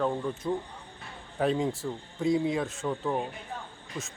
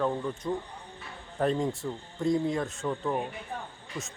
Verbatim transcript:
ఉండొచ్చు. Timings premier షోతో Pushpa